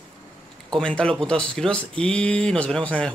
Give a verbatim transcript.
comentarlo, puntados, suscribiros y nos veremos en el